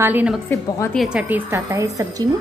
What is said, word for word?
काले नमक से बहुत ही अच्छा टेस्ट आता है इस सब्जी में।